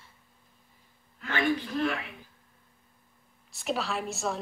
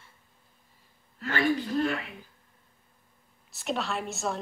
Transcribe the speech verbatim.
Money is mine. Just get behind me, son.